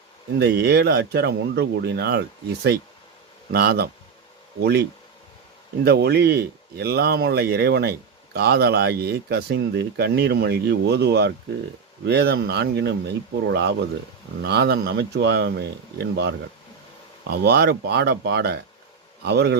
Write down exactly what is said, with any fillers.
இந்த ஏழு அச்சரம் ஒன்று கூடினால் இசை, நாதம், ஒளி. இந்த ஒளி எல்லாமல்ல இறைவனை காதலாகி கசிந்து கண்ணீர் மல்கி ஓதுவார்க்கு வேதம் நான்கினும் மெய்ப்பொருளாவது நாதன் நமச்சிவாயமே என்பார்கள். அவ்வாறு பாட பாட அவர்கள்